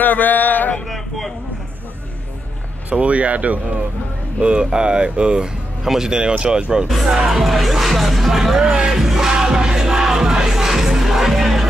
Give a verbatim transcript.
What up, man? So what we gotta do? Uh, uh, alright, uh, how much you think they gonna charge, bro?